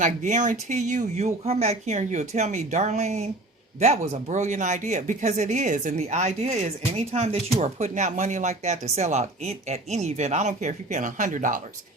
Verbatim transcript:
I guarantee you, you'll come back here and you'll tell me, Darlene, that was a brilliant idea, because it is. And the idea is, anytime that you are putting out money like that to sell out in, at any event, I don't care if you're paying one hundred dollars.